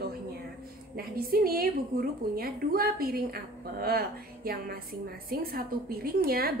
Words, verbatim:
contohnya. Nah, di sini Bu Guru punya dua piring apel yang masing-masing satu piringnya